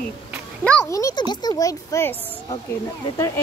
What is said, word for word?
No, you need to guess the word first. Okay, letter A.